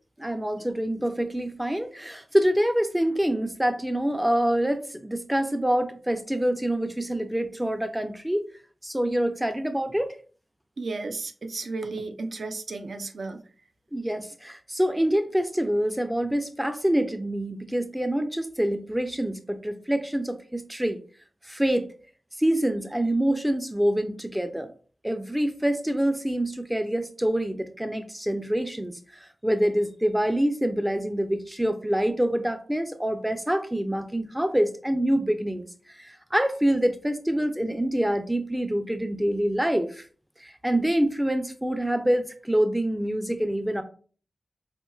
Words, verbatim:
I'm also doing perfectly fine. So today I was thinking that you know, uh, let's discuss about festivals you know which we celebrate throughout our country. So you're excited about it? Yes, it's really interesting as well. Yes. So Indian festivals have always fascinated me because they are not just celebrations but reflections of history, faith, seasons, and emotions woven together. Every festival seems to carry a story that connects generations, whether it is Diwali symbolizing the victory of light over darkness or Baisakhi marking harvest and new beginnings. I feel that festivals in India are deeply rooted in daily life and they influence food habits, clothing, music, and even